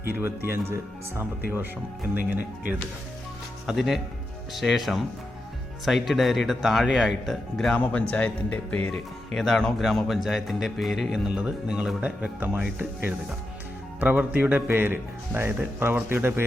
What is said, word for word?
ഇരുപത്തിയഞ്ച് സാമ്പത്തിക വർഷം എന്നിങ്ങനെ എഴുതുക. അതിന് ശേഷം സൈറ്റ് ഡയറിയുടെ താഴെയായിട്ട് ഗ്രാമപഞ്ചായത്തിൻ്റെ പേര് ഏതാണോ ഗ്രാമപഞ്ചായത്തിൻ്റെ പേര് എന്നുള്ളത് നിങ്ങളിവിടെ വ്യക്തമായിട്ട് എഴുതുക. പ്രവൃത്തിയുടെ പേര്, അതായത് പ്രവൃത്തിയുടെ പേര്